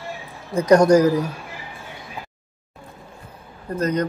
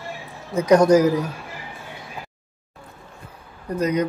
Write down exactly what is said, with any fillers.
देख कैसा देख रही है, देखिए